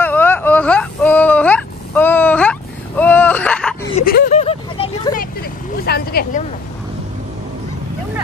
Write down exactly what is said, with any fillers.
Oha, oha, oha, oha. Ada ni una ekte. U santu ke helum na.